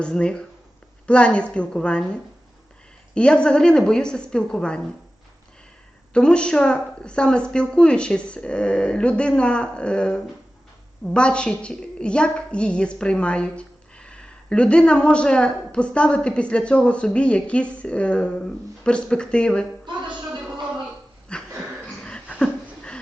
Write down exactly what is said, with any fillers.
з них в плані спілкування. І я взагалі не боюся спілкування. Тому що саме спілкуючись, людина бачить, як її сприймають. Людина може поставити після цього собі якісь перспективи.